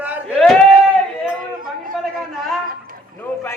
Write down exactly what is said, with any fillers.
నువ్వు